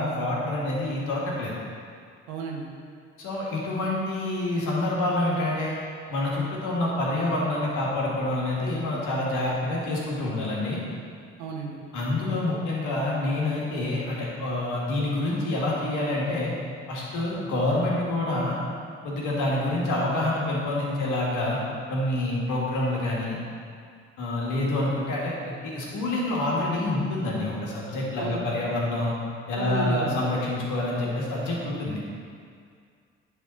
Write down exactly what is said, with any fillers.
Water అనేది దొరకట్లేదు. అవునండి. సో, ఇటువంటి సందర్భాల్లో ఏంటంటే, మన చుట్టూతో ఉన్న పర్యావరణాన్ని కాపాడుకోవడం అనేది మనం చాలా జాగ్రత్తగా చేసుకుంటూ ఉండాలండి. అవునండి. అందులో ముఖ్యంగా నేనైతే అంటే ఆహ్, దీని గురించి ఎలా చేయాలి అంటే, ఫస్ట్ గవర్నమెంట్ కూడా కొద్దిగా దాని గురించి అవగాహన పెంపొందించేలాగా కొన్ని ప్రోగ్రామ్‌లు గాని, ఆహ్, లేదు అనుకుంటే అంటే ఈ స్కూలింగ్‌లో ఆల్రెడీ ఉంటుందండి. ఒక సబ్జెక్ట్ లాగా పర్యావరణం ఎలాగా అవునండి. సంరక్షించుకోవాలని చెప్పేసి సబ్జెక్ట్ ఉంటుంది.